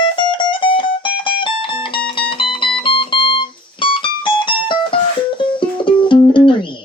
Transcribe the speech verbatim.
(no speech)